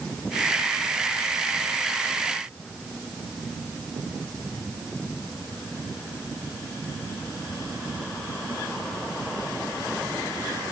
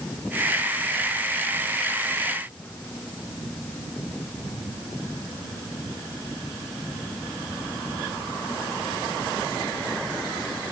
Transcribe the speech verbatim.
(no speech)